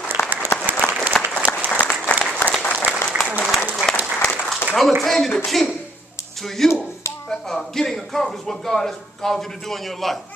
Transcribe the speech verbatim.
I'm going to tell you the key to you uh, getting accomplished what God has called you to do in your life.